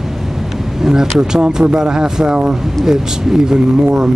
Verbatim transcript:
And after it's on for about a half hour, it's even more